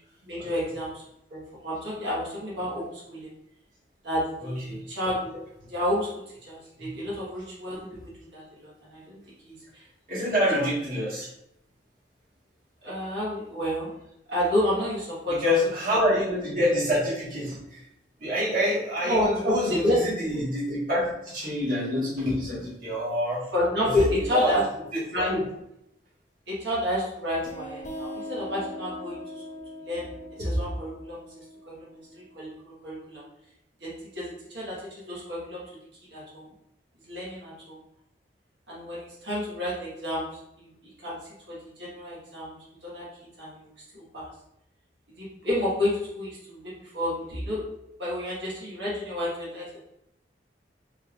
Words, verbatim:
major exams to prepare for. But I'm talking I was talking about homeschooling, that the Okay. child will, their homeschool teachers, they, a lot of rich wealthy people do that a lot, and I don't think it's Isn't that it's ridiculous? uh how would- well, I don't I'm not in support of Because how are you going to get the certificate? I, I, I, no who's they it? Is don't it the, the, the person teaching you that is going to give you the certificate, or for is example a it child that has to what the write friend? a child that has to write WAEC now, instead of actually now going to school to learn S S one curriculum, S S two curriculum, S S three curriculum, curriculum, the teachers, the teacher that teaches those curriculum to the kid at home is learning at home. And when it's time to write the exams, you, you can sit for the general exams with other kids and you will still pass. The aim of going to school is to maybe for, you know, but when you're just you write junior white,